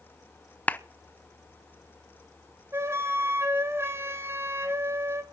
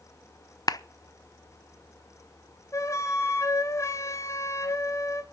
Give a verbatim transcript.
(no speech)